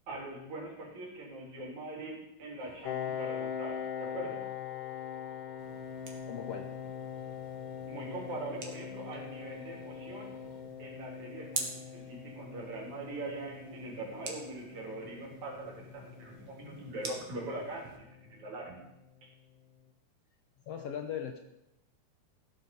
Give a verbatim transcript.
a los buenos partidos que nos dio el Madrid en la Champions para montar, ¿de acuerdo? ¿Cómo cuál? Muy comparable, por ejemplo, al nivel de emoción en la serie de Manchester City contra el Real Madrid allá en, en el Bernabéu, en el que Rodrigo empata la sexta en los últimos minutos, luego, luego la gana en la larga. Estamos hablando de la